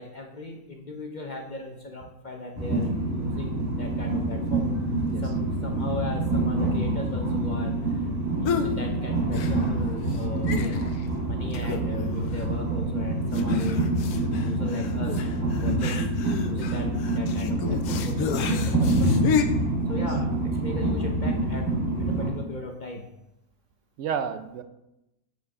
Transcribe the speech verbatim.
Like every individual have their Instagram profile and they're using that kind of platform. Yes. Some somehow as some other creators also who are using that kind of platform to uh, make money and uh, do their work also, and some other users like us who are just using that that kind of platform to make some purpose. So yeah, it's made a huge impact at, at a particular period of time. Yeah,